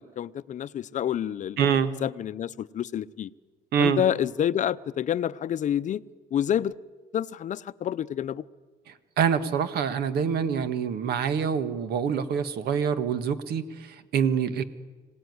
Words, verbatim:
أكونتات من الناس ويسرقوا ال إمم. الحساب من الناس والفلوس اللي فيه، فأنت إمم. إزاي بقى بتتجنب حاجة زي دي، وإزاي بتنصح الناس حتى برضه يتجنبوها؟ أنا بصراحة أنا دايمًا يعني معايا وباقول لأخويا الصغير ولزوجتي إن ال